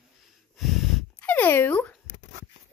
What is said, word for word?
Hello.